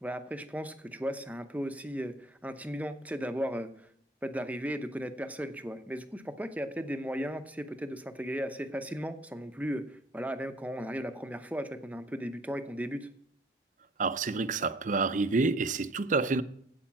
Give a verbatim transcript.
Ouais, après je pense que, tu vois, c'est un peu aussi, heu, intimidant, tu sais, d'avoir, heu, en fait, d'arriver et de connaître personne, tu vois? Mais du coup, je pense pas qu'il y a peut-être des moyens, tu sais, peut-être de s'intégrer assez facilement, sans non plus, heu, voilà, même quand on arrive la première fois, tu vois, qu'on est un peu débutant et qu'on débute. Alors c'est vrai que ça peut arriver et c'est tout à fait